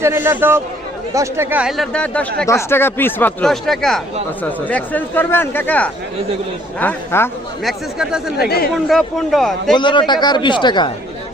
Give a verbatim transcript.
দশ টাকা দশ টাকা দশ টাকা পিস মাত্র দশ টাকা। আচ্ছা আচ্ছা ম্যাক্সেস করবেন কাকা? হ্যাঁ হ্যাঁ ম্যাক্সেস করতেছেন নাকি? পনেরো পনেরো পনেরো টাকা আর বিশ টাকা।